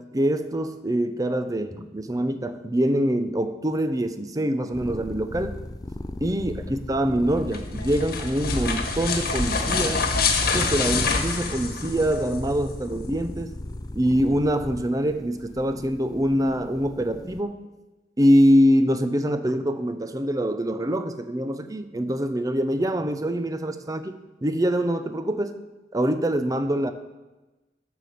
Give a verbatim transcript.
que estos eh, caras de, de su mamita vienen en octubre dieciséis más o menos a mi local y aquí estaba mi novia. Llegan con un montón de policías, que eran quince policías armados hasta los dientes y una funcionaria que dice que estaba haciendo una, un operativo y nos empiezan a pedir documentación de, lo, de los relojes que teníamos aquí. Entonces mi novia me llama, me dice, oye, mira, ¿sabes que están aquí? Le dije, ya de uno, no te preocupes, ahorita les mando la